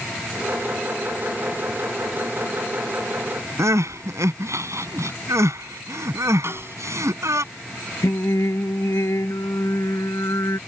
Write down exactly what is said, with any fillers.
(no speech)